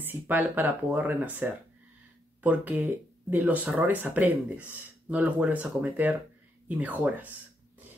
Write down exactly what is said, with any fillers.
principal para poder renacer, porque de los errores aprendes, no los vuelves a cometer y mejoras.